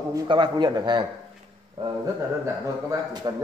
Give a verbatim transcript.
cũng các bác cũng nhận được hàng. À, rất là đơn giản thôi, các bác chỉ cần